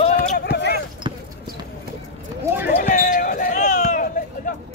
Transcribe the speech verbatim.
¡Ole, ole!